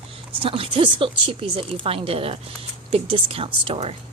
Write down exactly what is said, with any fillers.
It's not like those little cheapies that you find at a big discount store.